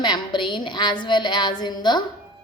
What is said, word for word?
membrane as well as in the